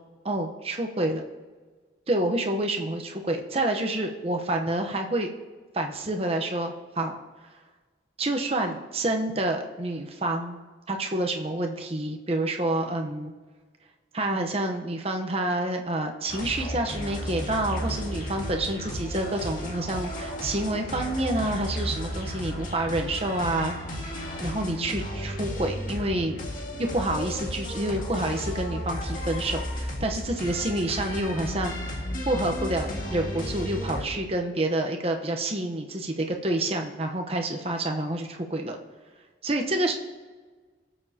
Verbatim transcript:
哦，出轨了。对，我会说为什么会出轨。再来就是我反而还会反思回来说，好，就算真的女方她出了什么问题，比如说，嗯，她好像女方她呃情绪价值没给到，或是女方本身自己这各种好像行为方面啊，还是什么东西你无法忍受啊，然后你去出轨，因为又不好意思拒绝，又不好意思跟女方提分手，但是自己的心理上又好像复合不了，忍不住又跑去跟别的一个比较吸引你自己的一个对象，然后开始发展，然后就出轨了。所以这个是